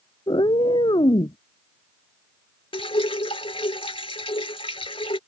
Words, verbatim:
Hum.